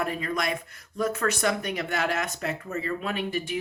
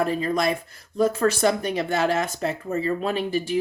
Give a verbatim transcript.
in your life. Look for something of that aspect where you're wanting to do